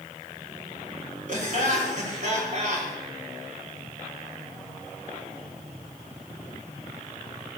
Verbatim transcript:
(no speech)